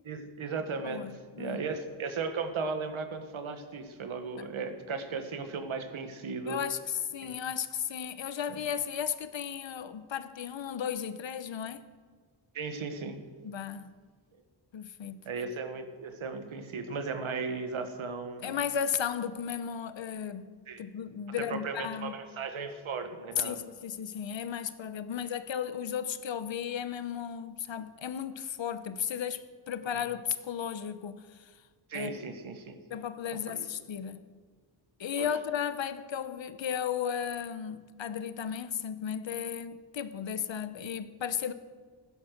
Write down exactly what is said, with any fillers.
Ex- Exatamente. Yeah, esse, esse é o que eu me estava a lembrar quando falaste disso. Foi logo, é, porque acho que é assim o filme mais Eu conhecido. acho que sim, eu acho que sim. Eu já vi esse, acho que tem uh, parte um, dois e três, não é? Sim, sim, sim. Bah, perfeito. É, esse é muito, esse é muito conhecido, mas é mais É ação, mais ação do que mesmo uh, tipo, não tem propriamente uma drama. mensagem forte, nem Sim, sim, nada. sim, sim, sim, é mais para. Mas aquele, os outros que eu vi é mesmo, sabe, é muito forte. Precisas preparar o Uhum. psicológico Sim, sim, sim, sim, que é sim. para poderes Compreendo. assistir. E Pois. outra vibe que eu, vi- que eu eh, aderi também recentemente é tipo dessa, e parecido